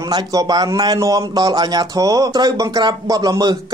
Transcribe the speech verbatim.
nách có bàn nai nôm đo ở nhà thố trời bằng crab bọt là mực